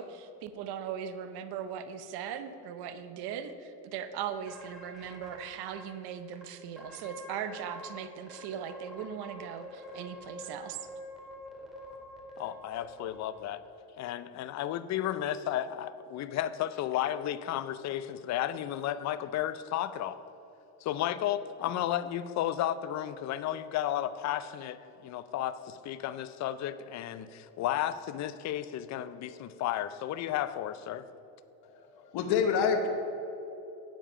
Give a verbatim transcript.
People don't always remember what you said or what you did, but they're always going to remember how you made them feel. So it's our job to make them feel like they wouldn't want to go anyplace else. Oh, I absolutely love that. And and I would be remiss, I, I, we've had such a lively conversation today. I didn't even let Michael Berich talk at all. So Michael, I'm going to let you close out the room because I know you've got a lot of passionate, you know, thoughts to speak on this subject. And last in this case is going to be some fire. So what do you have for us, sir? Well, David, I